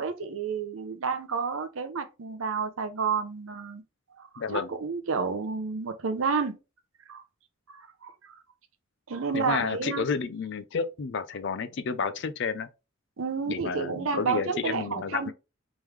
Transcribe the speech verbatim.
với chị đang có kế hoạch vào Sài Gòn chắc vâng. cũng kiểu một thời gian. Thế nên nếu là mà chị có dự định trước vào Sài Gòn ấy, chị cứ báo trước cho em đó. Ừ, để thì mà chị cũng đang báo trước chị em hỏi thăm.